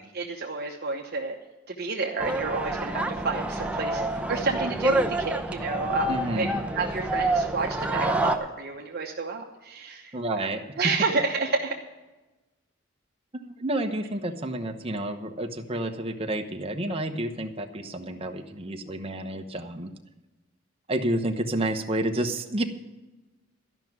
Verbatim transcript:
It is always going to to be there, and you're always gonna have to find some place or something to do with the kid, you know, um, maybe have your friends watch the bag of popper for you when you guys go out. Right. No, I do think that's something that's, you know, it's a relatively good idea. And, you know, I do think that'd be something that we can easily manage. Um, I do think it's a nice way to just get,